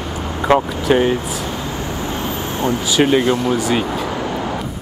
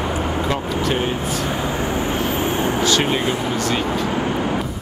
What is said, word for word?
Cocktails und chillige Musik.